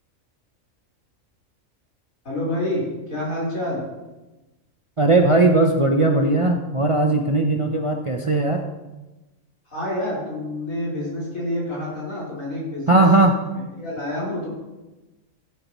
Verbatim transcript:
Hello भाई, क्या हाल चाल। अरे भाई बस बढ़िया बढ़िया। और आज इतने दिनों के बाद कैसे है यार? हाँ यार, तुमने बिजनेस के लिए कहा था ना, तो मैंने एक हाँ बिजनेस हाँ। आइडिया लाया हूँ। तो